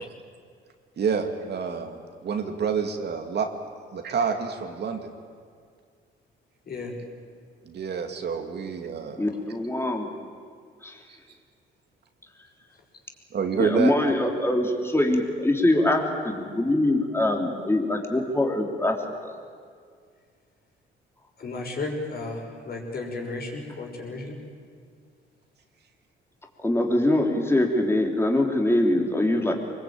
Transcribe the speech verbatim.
Yeah, uh, one of the brothers, uh, La- Lakai, he's from London. Yeah. Yeah, so we. Uh, oh, you heard yeah, that? My, uh, uh, so you, you say you're African. What do you mean? Um, like what part of Africa? I'm not sure. Uh, like third generation, fourth generation. Oh no, because you know you say you're Canadian. Because I know Canadians are you like